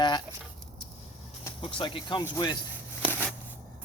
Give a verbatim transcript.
that. Looks like it comes with